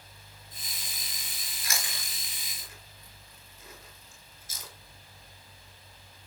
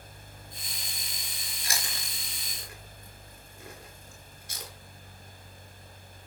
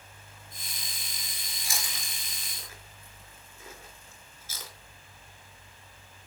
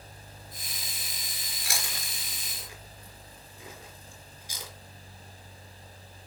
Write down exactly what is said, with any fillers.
(no speech)